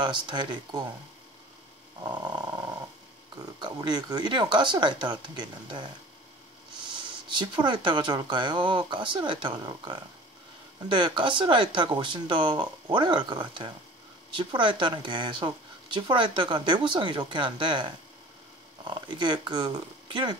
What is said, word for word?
스타일이 있고, 어, 그, 우리 그 일회용 가스라이터 같은 게 있는데, 지프라이터가 좋을까요? 가스라이터가 좋을까요? 근데 가스라이터가 훨씬 더 오래 갈 것 같아요. 지프라이터는 계속, 지프라이터가 내구성이 좋긴 한데, 어, 이게 그 기름이